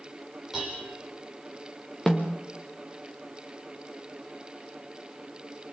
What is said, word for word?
(no speech)